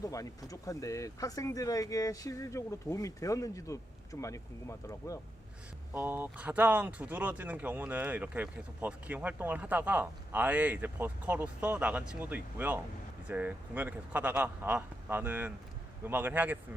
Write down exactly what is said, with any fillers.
많이 부족한데 학생들에게 실질적으로 도움이 되었는지도 좀 많이 궁금하더라고요. 어, 가장 두드러지는 경우는 이렇게 계속 버스킹 활동을 하다가 아예 이제 버스커로서 나간 친구도 있고요. 이제 공연을 계속 하다가 아, 나는 음악을 해야겠습니다.